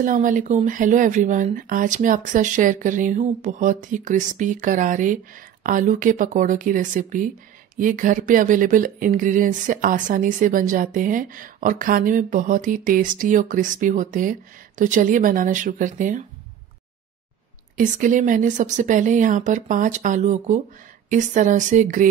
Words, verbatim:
अस्सलाम वालेकुम, hello everyone. आज मैं आपके साथ शेयर कर रही हूँ बहुत ही क्रिस्पी करारे आलू के पकौड़ों की रेसिपी। ये घर पे अवेलेबल इंग्रेडिएंट्स से आसानी से बन जाते हैं और खाने में बहुत ही टेस्टी और क्रिस्पी होते हैं। तो चलिए बनाना शुरू करते हैं। इसके लिए मैंने सबसे पहले यहाँ पर पांच आलूओं को इस तरह से ग्रेट